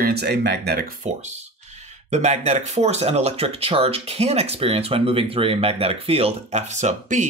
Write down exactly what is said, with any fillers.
experience a magnetic force. The magnetic force an electric charge can experience when moving through a magnetic field, F sub b,